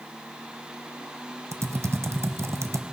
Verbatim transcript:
(no speech)